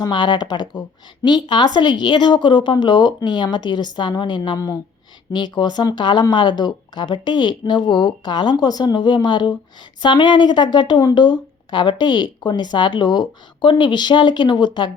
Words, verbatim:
ఆరాటపడకు. నీ ఆశలు ఏదో ఒక రూపంలో నీ అమ్మ తీరుస్తాను అని నమ్ము. నీ కోసం కాలం మారదు కాబట్టి నువ్వు కాలం కోసం నువ్వే మారు. సమయానికి తగ్గట్టు ఉండు కాబట్టి కొన్నిసార్లు కొన్ని విషయాలకి నువ్వు తగ్గ